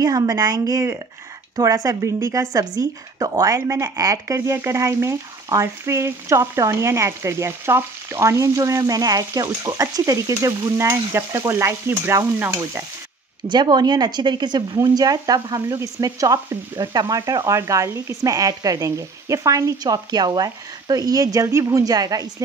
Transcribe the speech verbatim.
हम बनाएंगे थोड़ा सा भिंडी का सब्ज़ी। तो ऑयल मैंने ऐड कर दिया कढ़ाई में और फिर चॉप्ड ऑनियन ऐड कर दिया। चॉप्ड ऑनियन जो मैंने ऐड किया उसको अच्छी तरीके से भूनना है जब तक वो लाइटली ब्राउन ना हो जाए। जब ऑनियन अच्छी तरीके से भून जाए तब हम लोग इसमें चॉप्ड टमाटर और गार्लिक इसमें ऐड कर देंगे। ये फाइनली चॉप किया हुआ है तो ये जल्दी भून जाएगा, इसलिए